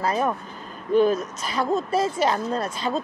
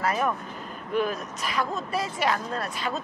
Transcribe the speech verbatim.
그 자고 떼지 않는 자고